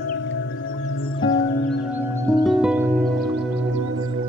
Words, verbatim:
(no speech)